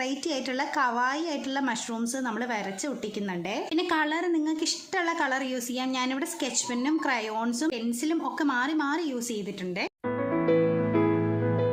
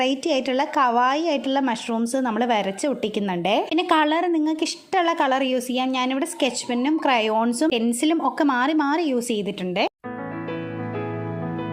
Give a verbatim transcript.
Variety ആയിട്ടുള്ള കവായി ആയിട്ടുള്ള mushrooms നമ്മൾ വരച്ച് ഒട്ടിക്കുന്നുണ്ട്. പിന്നെ കളർ നിങ്ങൾക്ക് ഇഷ്ടമുള്ള കളർ യൂസ് ചെയ്യാം. ഞാനിവിടെ സ്കെച്ച് പെന്നും ക്രയോൺസും പെൻസിലും ഒക്കെ മാറി മാറി യൂസ് ചെയ്തിട്ടുണ്ട്.